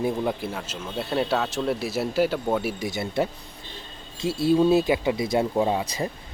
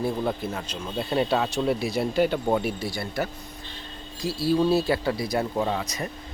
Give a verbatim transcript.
এগুলো কেনার জন্য। দেখেন এটা আঁচলের ডিজাইনটা, এটা বডির ডিজাইনটা, কি ইউনিক একটা ডিজাইন করা আছে।